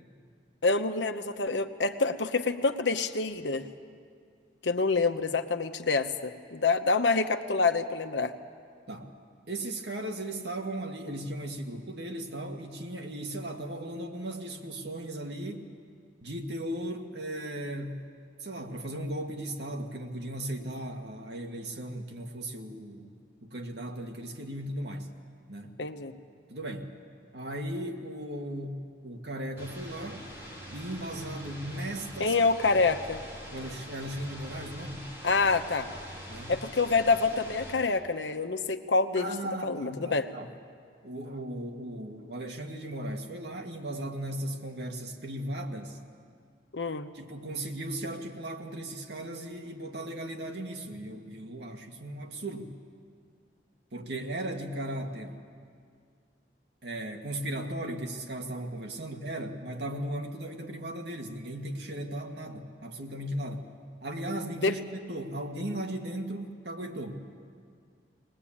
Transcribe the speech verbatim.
Eu não lembro exatamente. eu- é, t- é porque foi tanta besteira que eu não lembro exatamente dessa. Dá, dá uma recapitulada aí pra lembrar. Tá. Esses caras, eles estavam ali, eles tinham esse grupo deles tal, e tinha, e sei lá, tava rolando algumas discussões ali de teor, é, sei lá, para fazer um golpe de Estado, porque não podiam aceitar a, a eleição que não fosse o, o, o candidato ali que eles queriam e tudo mais, né? Entendi. Tudo bem. Aí o, o Careca foi lá e embasado Quem nestas. é o careca? É Alexandre de Moraes, né? Ah, tá. É porque o velho da van também é careca, né? Eu não sei qual deles você tá Ah, falando, mas tá, tudo bem. tá. Não. O, o, o Alexandre de Moraes foi lá e, embasado nessas conversas privadas, Hum. tipo, conseguiu se articular contra esses caras e, e botar legalidade nisso. E eu, eu acho isso um absurdo. Porque era de caráter é, conspiratório que esses caras estavam conversando, era, mas estava no âmbito da vida privada deles. Ninguém tem que xeretar nada, absolutamente nada. Aliás, ninguém De- xeretou. Alguém lá de dentro caguetou.